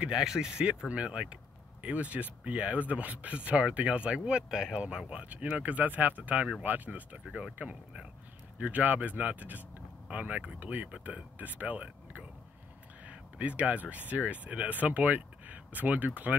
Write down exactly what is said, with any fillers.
You could actually see it for a minute. Like, it was just, yeah, it was the most bizarre thing. I was like, what the hell am I watching? You know, because that's half the time you're watching this stuff. You're going, come on now. Your job is not to just automatically believe, but to dispel it and go. But these guys were serious. And at some point, this one dude climbed